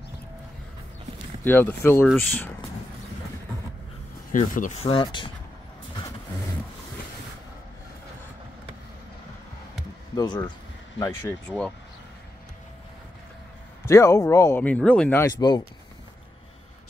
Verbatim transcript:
You have the fillers here for the front. Those are nice shape as well. So yeah, overall, I mean, really nice boat.